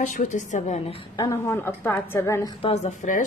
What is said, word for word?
حشوة السبانخ. انا هون قطعت سبانخ طازة فريش